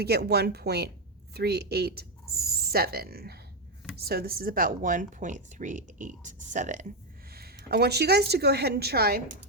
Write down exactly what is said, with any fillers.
we get one point three eight seven. So this is about one point three eight seven. I want you guys to go ahead and try